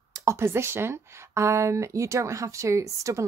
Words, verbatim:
opposition. Um, you don't have to stubbornly